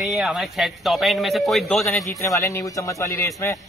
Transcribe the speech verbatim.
ये हमारे छह टॉप एंड में से कोई दो जने जीतने वाले नींबू चम्मच वाली रेस में।